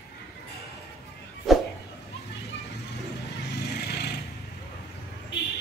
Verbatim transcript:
(no speech)